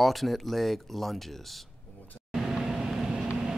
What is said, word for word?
alternate leg lunges.